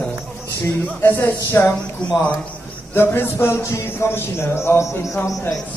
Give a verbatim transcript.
Shri S S Shyam Kumar, the Principal Chief Commissioner of Income Tax.